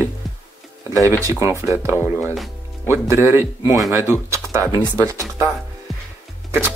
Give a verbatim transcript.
اللعيبات تيكونوا في لي طرول وهذا. والدراري المهم هادو تقطع، بالنسبه للتقطاع